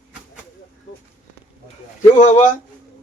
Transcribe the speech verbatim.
કેવું હવે